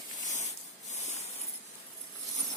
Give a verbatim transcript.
(no speech)